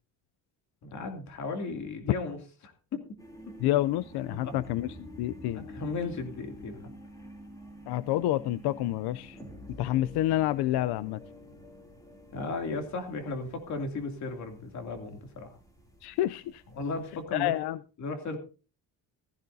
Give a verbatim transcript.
قعد حوالي دقيقة ونص. دقيقة ونص يعني، حتى ما كملش ما دقيقتين. كملش الدقيقتين حتى. هتقعدوا وهتنتقموا يا باشا. انت حمستني ان انا العب اللعبة عامة. يعني يا صاحبي احنا بنفكر نسيب السيرفر بسببهم بصراحة. والله بفكر لا نروح، يا عم. نروح سيرفر